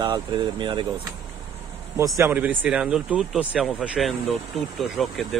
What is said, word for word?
altre determinate cose. Mo stiamo ripristinando il tutto, stiamo facendo tutto ciò che deve